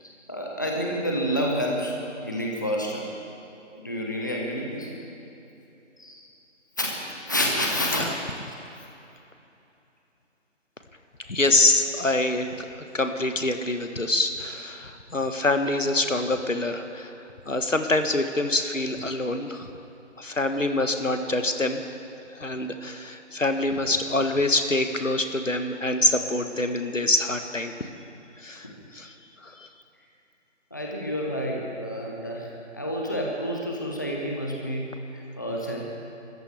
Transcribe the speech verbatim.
Uh, I think the love helps healing faster. Do you really agree with this? Yes, I c- completely agree with this. Uh, family is a stronger pillar. Uh, sometimes victims feel alone. Family must not judge them, and family must always stay close to them and support them in this hard time. I think you're right, uh, and uh, I also approach to society must be uh, sen-